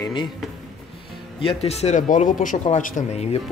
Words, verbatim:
E a terceira bola eu vou pôr chocolate também.